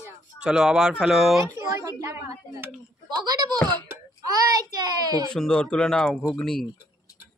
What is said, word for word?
চলো আবার ফেলো। খুব সুন্দর, তুলে নাও ঘুগনি।